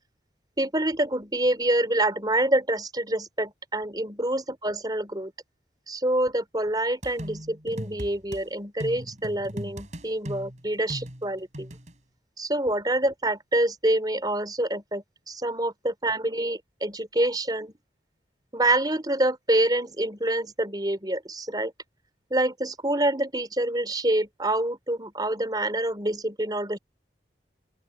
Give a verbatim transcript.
People with a good behavior will admire the trusted respect and improves the personal growth. So the polite and disciplined behavior encourage the learning, teamwork, leadership quality. So what are the factors they may also affect? Some of the family education value through the parents influence the behaviors, right? Like the school and the teacher will shape how to how the manner of discipline or the